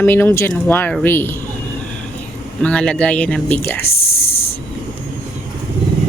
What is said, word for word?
kami nung January, mga lagayan ng bigas.